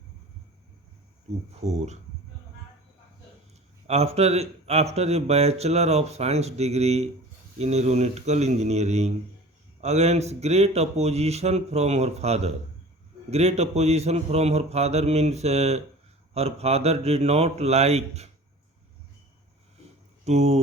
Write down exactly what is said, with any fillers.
to four. After, after a Bachelor of Science degree in aeronautical engineering, against great opposition from her father. Great opposition from her father means uh, her father did not like to